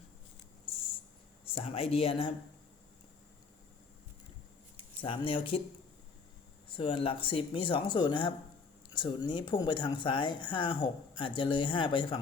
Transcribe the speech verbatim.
สามไอเดียนะครับสามแนวคิดส่วนหลักสิบมีสองสูตรนะครับสูตรนี้พุ่งไปทางซ้ายห้า หกอาจจะเลยห้าไปฝั่ง